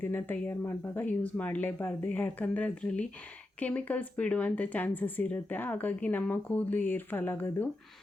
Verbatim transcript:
ಇದನ್ನು ತಯಾರು ಮಾಡುವಾಗ ಯೂಸ್ ಮಾಡಲೇಬಾರ್ದು, ಯಾಕಂದರೆ ಅದರಲ್ಲಿ ಕೆಮಿಕಲ್ಸ್ ಬಿಡುವಂಥ ಚಾನ್ಸಸ್ ಇರುತ್ತೆ. ಹಾಗಾಗಿ ನಮ್ಮ ಕೂದಲು ಏರ್ ಫಾಲ್ ಆಗೋದು